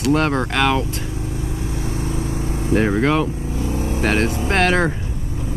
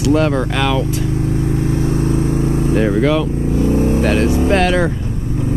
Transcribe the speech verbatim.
lever out. There we go. That is better.